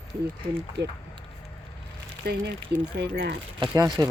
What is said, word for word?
สี่คูณเจ็ดใส่แนวกินใส่ลาบ